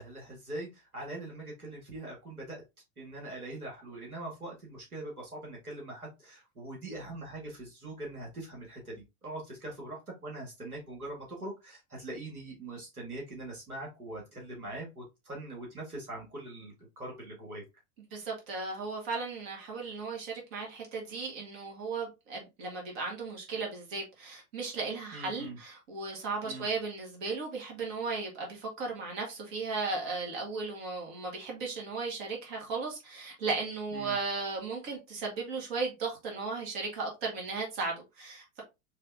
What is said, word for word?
لها إزاي، على الأقل لمّا آجي أتكلّم فيها أكون بدأت إن أنا ألاقي لها حلول، إنّما في وقت المشكلة بيبقى صعب إنّي أتكلّم مع حد، ودي أهم حاجة في الزوجة إنّها تفهم الحتّة دي، اقعد في الكهف براحتك وأنا هاستناك بمجرّد ما تخرج هتلاقيني مستنياك إن أنا أسمعك وأتكلّم معاك وتفن وتنفّس عن كل الكرب اللي جواك. بالضبط، هو فعلًا حاول إن هو يشارك معايا الحتّة دي، إنه هو اب لمّا بيبقى عنده مشكلة بالذات مش لاقي لها إمم، حل إمم، وصعبة إمم، شوية بالنسبة له، بيحب إن هو يبقى بيفكّر مع نَفْسه فيها آآ الأول وما وما بيحبّش إن هو يشاركها خالص، لإنه إمم. آه، ممكن تسبب له شوية ضغط إن هو هيشاركها أكتر من إنها تساعده. ف